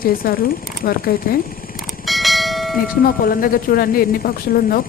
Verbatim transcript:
చేశారు వర్క్ అయితే. నెక్స్ట్ మా పొలం దగ్గర చూడండి ఎన్ని పక్షులు ఉందో.